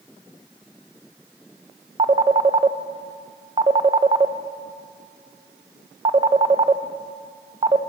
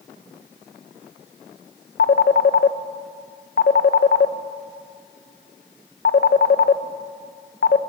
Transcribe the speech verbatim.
(no speech)